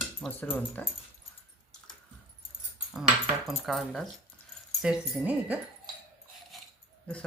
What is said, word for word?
ಮೊಸರು ಅಂತ ಹಾಂ ಸ್ವಲ್ಪ ಒಂದು ಕಾಲು ಗ್ಲಾಸ್ ಸೇರಿಸಿದ್ದೀನಿ. ಈಗ